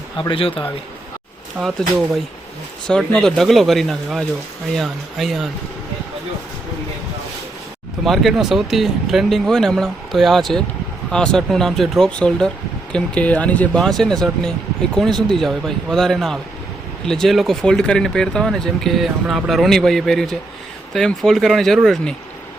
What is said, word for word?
આપણે જોતા આવી આ તો જો ભાઈ શર્ટનો તો ઢગલો કરી નાખે આ જો અહીંયા અહીંયા તો માર્કેટમાં સૌથી ટ્રેન્ડિંગ હોય ને હમણાં તો એ આ છે આ શર્ટનું નામ છે ડ્રોપ શોલ્ડર કેમ કે આની જે બાં છે ને શર્ટની એ કોણી સુધી જ આવે ભાઈ વધારે ના આવે એટલે જે લોકો ફોલ્ડ કરીને પહેરતા હોય ને જેમ કે હમણાં આપણા રોનીભાઈએ પહેર્યું છે તો એમ ફોલ્ડ કરવાની જરૂર જ નહીં